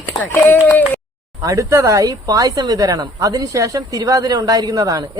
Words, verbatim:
അടുത്തതായി പായസം വിതരണം, അതിനുശേഷം തിരുവാതിര ഉണ്ടായിരിക്കുന്നതാണ്.